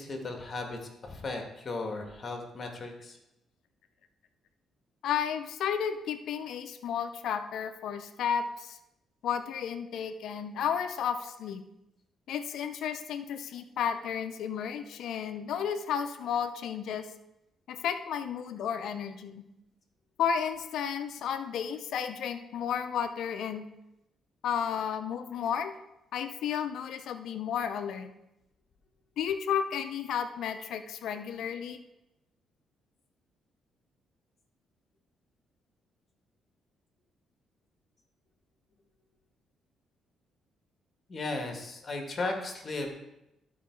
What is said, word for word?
little habits affect your health metrics? I've started keeping a small tracker for steps, water intake, and hours of sleep. It's interesting to see patterns emerge and notice how small changes affect my mood or energy. For instance, on days I drink more water and uh, move more, I feel noticeably more alert. Do you track any health metrics regularly? Yes, I track sleep